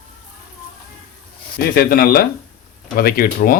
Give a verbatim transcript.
இதையும் சேர்த்து நல்லா வதக்கி விட்டுருவோம்.